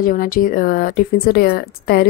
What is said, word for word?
जेवणाची टिफिनचं तयारी